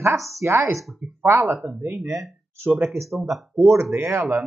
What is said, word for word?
raciais, porque fala também, né, sobre a questão da cor dela.